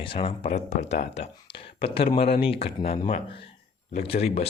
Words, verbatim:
મહેસાણા પરત ફરતા હતા. પથ્થરમારાની ઘટનામાં લક્ઝરી બસ